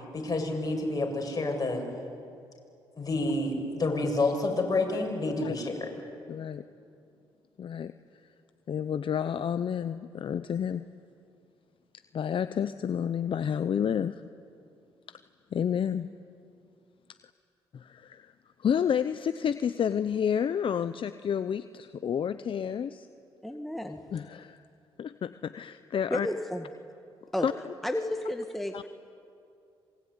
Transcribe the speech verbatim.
because you need to be able to share the the the results of the breaking need to be shared. Right, right. It will draw all men unto him by our testimony, by how we live. Amen. Well, ladies, six fifty-seven here on Check Your Wheat or Tares. Amen. There are. Oh, I was just going to say,